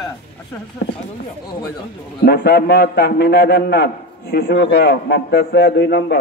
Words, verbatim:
মোসাম্মদ তাহমিনা জান্নাত শিশু খ মাদ্রাসা দুই নম্বর।